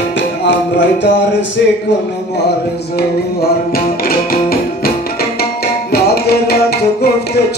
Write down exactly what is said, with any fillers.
आंगोइदार से कौन मार जो अरमान रात रात गुफ्त